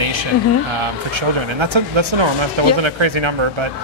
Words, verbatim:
Mm-hmm. um, for children, and that's a, that's a norm. That wasn't yep. a crazy number, but